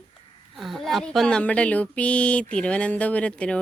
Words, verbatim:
അപ്പം നമ്മുടെ ലൂപ്പി തിരുവനന്തപുരത്തിനോട്